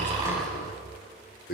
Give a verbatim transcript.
(no speech)